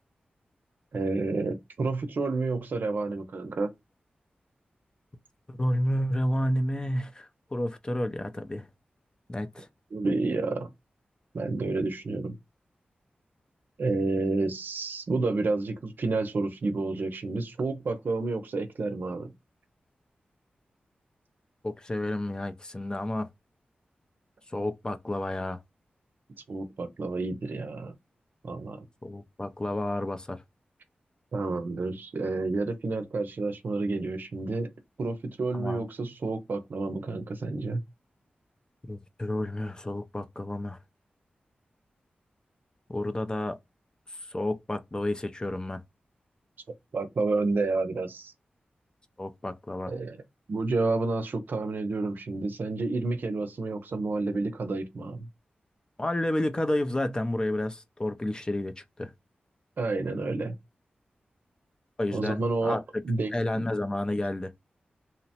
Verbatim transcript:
Ee, profiterol mü yoksa revani mi kanka? Rol mü, revani mi? Profiterol ya tabii. Net. Bu da iyi ya. Ben de öyle düşünüyorum. Ee, s- bu da birazcık final sorusu gibi olacak şimdi. Soğuk baklava mı yoksa ekler mi abi? Çok severim ya ikisini de ama soğuk baklava ya. Soğuk baklava iyidir ya. Vallahi. Soğuk baklava ağır basar. Tamamdır. Ee, yarı final karşılaşmaları geliyor şimdi. Profiterol mü Tamam. yoksa soğuk baklava mı kanka sence? Profiterol mü, soğuk baklava mı? Burada da soğuk baklavayı seçiyorum ben. Soğuk baklava önde ya biraz. Soğuk baklava. Ee, bu cevabını az çok tahmin ediyorum şimdi. Sence irmik helvası mı yoksa muhallebili kadayıf mı abi? Muhallebeli kadayıf zaten buraya biraz torpil işleriyle çıktı. Aynen öyle. O O yüzden zaman o artık be- eğlenme zamanı geldi.